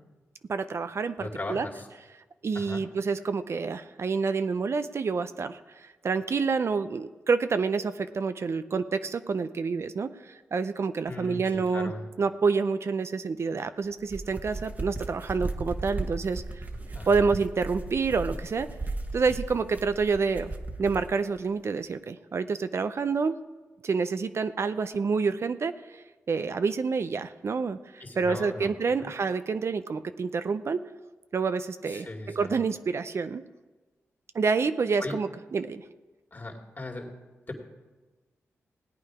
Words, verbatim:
para trabajar en ¿Dónde particular, trabajas? y Ajá. pues es como que ahí nadie me moleste, yo voy a estar tranquila, no creo que también eso afecta mucho el contexto con el que vives, ¿no? A veces como que la Mm, familia sí, no claro. no apoya mucho en ese sentido de, ah, pues es que si está en casa, pues no está trabajando como tal, entonces podemos Ajá. interrumpir o lo que sea. Entonces ahí sí como que trato yo de de marcar esos límites, de decir: "Okey, ahorita estoy trabajando, si necesitan algo así muy urgente, eh, avísenme y ya", ¿no? Y si Pero eso no, de que no. entren Ajá. ajá, de que entren y como que te interrumpan, luego a veces te Sí, te sí. cortan inspiración, ¿no? De ahí, pues ya es como Oye que dime, dime. ajá, ah, de te